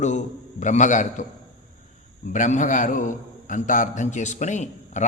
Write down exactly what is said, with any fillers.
ఇప్పుడు బ్రహ్మగారితో బ్రహ్మగారు అంతా అర్థం చేసుకుని